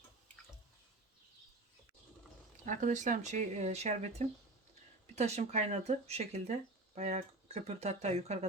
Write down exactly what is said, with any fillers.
Arkadaşlarım şey, şerbetim bir taşım kaynadı bu şekilde. Bayağı köpürdü, hatta yukarı